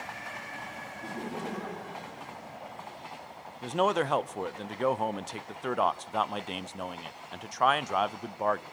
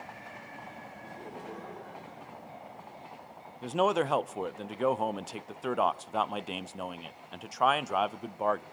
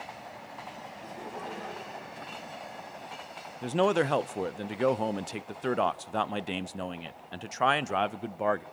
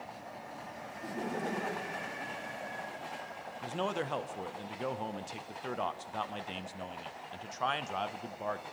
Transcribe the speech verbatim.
There's no other help for it than to go home and take the third ox without my dames knowing it, and to try and drive a good bargain.